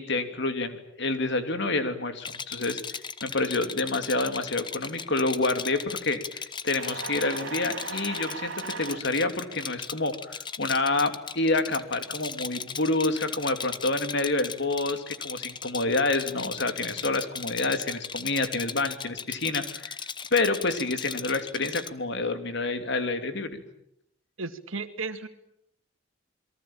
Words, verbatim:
te incluyen el desayuno y el almuerzo. Entonces me pareció demasiado, demasiado económico. Lo guardé porque tenemos que ir algún día y yo siento que te gustaría porque no es como una ida a acampar como muy brusca, como de pronto en el medio del bosque, como sin comodidades, no, o sea, tienes todas las comodidades, tienes comida, tienes baño, tienes piscina, pero pues sigues teniendo la experiencia como de dormir al, al aire libre. Es que eso